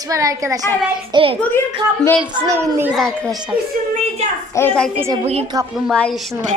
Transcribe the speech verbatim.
Var arkadaşlar. Evet. Evet. Bugün kaplumbağa Melih'in evindeyiz arkadaşlar. Işınlayacağız. Evet arkadaşlar bugün kaplumbağa ışınlayacağız.